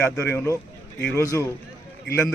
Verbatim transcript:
ఆధ్వర్యంలో ఈరోజు ఇల్లందు